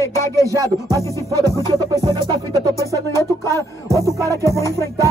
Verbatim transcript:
gaguejado, mas que se foda, porque eu tô pensando em outra fita, tô pensando em outro cara, outro cara que eu vou enfrentar.